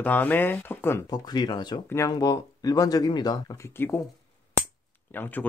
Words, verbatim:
그 다음에 턱근 버클이라 하죠. 그냥 뭐 일반적입니다. 이렇게 끼고 양쪽을